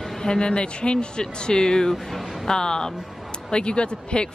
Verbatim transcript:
and then they changed it to um, like you got to pick